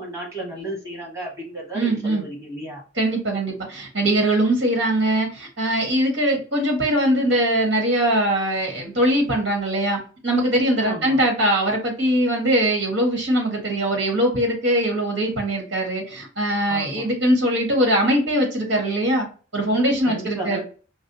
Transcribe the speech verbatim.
நாட்டுல நல்லது செய்றாங்க அப்படிங்கிறத ம், நீங்க சொல்ல ம். வரீங்க இல்லையா? கண்டிப்பா, கண்டிப்பா. நடிகர்களும் செய்றாங்க. அ இதுக்கு கொஞ்சம் பேர் வந்து இந்த நெறையா தொழில் பண்றாங்க இல்லையா? நமக்கு தெரியும் இந்த ரத்தன் ஆமா. டாட்டா அவர பத்தி வந்து எவ்ளோ விஷயம் நமக்கு தெரியும். அவரு எவ்ளோ பேருக்கு எவ்ளோ உதவி பண்ணியிருக்காரு. அ ஆமா. இதுக்குன்னு சொல்லிட்டு ஒரு அமைப்பே வச்சிருக்காரு இல்லையா? ஒரு ஃபவுண்டேஷன் கண்டிப்பாங்க. வச்சிருக்காரு.